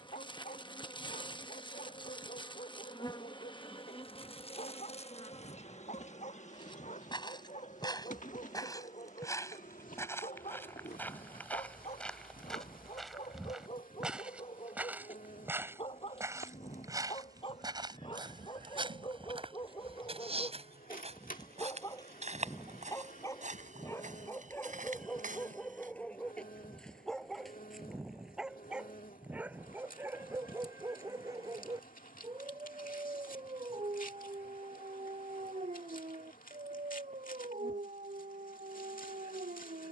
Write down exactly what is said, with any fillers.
(no speech)